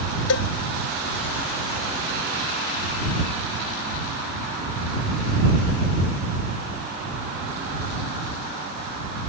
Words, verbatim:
(no speech)